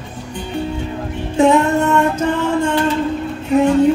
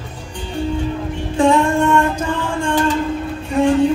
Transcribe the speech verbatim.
Can you